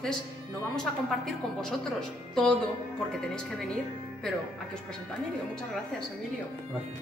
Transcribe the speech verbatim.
Entonces, no vamos a compartir con vosotros todo, porque tenéis que venir, pero aquí os presento a Emilio. Muchas gracias, Emilio. Gracias.